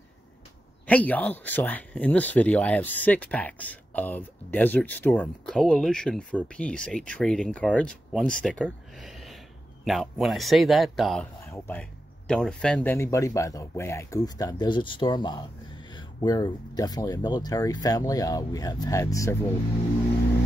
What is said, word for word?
Hey y'all, so I, in this video I have six packs of Desert Storm Coalition for Peace, eight trading cards, one sticker. Now, when I say that, uh, I hope I don't offend anybody by the way I goofed on Desert Storm. Uh, we're definitely a military family. Uh, we have had several